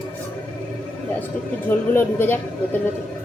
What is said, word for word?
আজকে একটু ঝোলগুলো ঢুকে যাক ভেতর ভেতর।